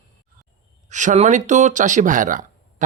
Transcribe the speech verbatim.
সম্মানিত চাষি ভাইরা,